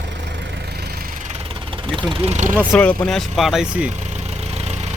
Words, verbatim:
इथून पूर्ण सरळपणे अशी पाडायची